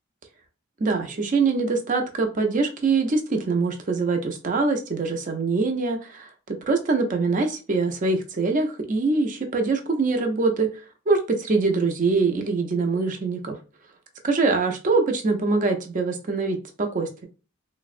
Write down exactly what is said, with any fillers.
Да, ощущение недостатка поддержки действительно может вызывать усталость и даже сомнения. Ты просто напоминай себе о своих целях и ищи поддержку вне работы, может быть, среди друзей или единомышленников. Скажи, а что обычно помогает тебе восстановить спокойствие?